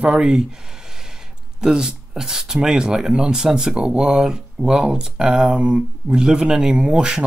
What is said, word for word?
very, there's, it's, to me, it's like a nonsensical word, world. Um, we live in an emotional